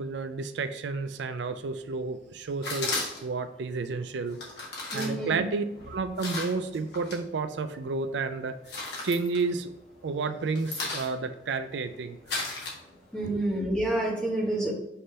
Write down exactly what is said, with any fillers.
the distractions and also slow shows us what is essential. And clarity is one of the most important parts of growth, and uh, change is what brings uh, that clarity, I think. Mm-hmm. Yeah, I think it is.